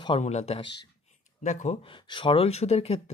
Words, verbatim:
ফর্মুলাতে আসি। দেখো সরল সুদের ক্ষেত্রে